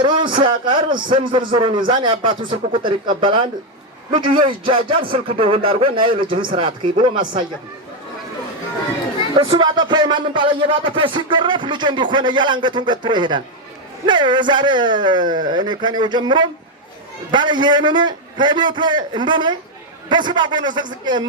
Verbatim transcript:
ሲያቀርብ ስም ዝርዝሩን ይዛን የአባቱ ስልክ ቁጥር ይቀበላል። ልጁ ይጃጃል ስልክ ደውል አድርጎ ናይ ልጅ ስርዓት ከይ ብሎ ማሳየት እሱ ባጠፋው ማንም ባለየ ባጠፋው ሲገረፍ ልጅ እንዲሆነ ያላንገቱን ገትሮ ይሄዳል። ነው ዛሬ እኔ ከኔው ጀምሮ ባለየ ምን ከቤት እንደኔ በስባጎ ነው ዘቅዝቄ